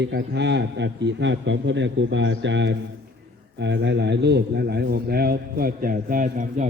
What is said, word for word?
กธาตุอัฐิธาตุของพ่อแม่ครูบาอาจารย์หลายๆรูปหลายๆองค์แล้วก็จะได้นำยอด